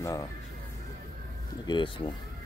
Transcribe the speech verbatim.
No. Look at this one.